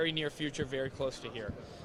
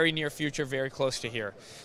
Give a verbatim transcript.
very near future, very close to here.